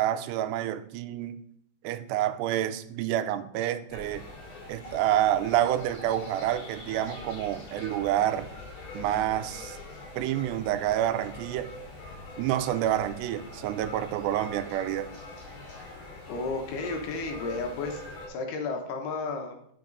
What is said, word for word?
Ciudad Mallorquín, está pues Villa Campestre, está Lagos del Caujaral, que es digamos como el lugar más premium de acá de Barranquilla. No son de Barranquilla, son de Puerto Colombia en realidad. Ok, ok, vea pues, o sea que la fama